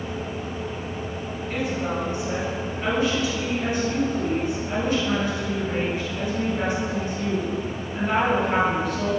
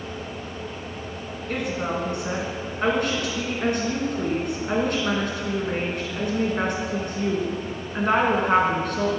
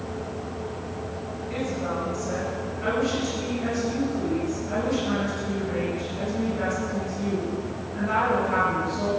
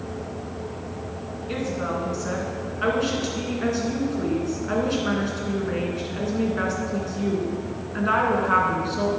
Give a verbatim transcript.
Isabel, he said, I wish it to be as you please. I wish matters to be arranged as may best please you, and I will have you, so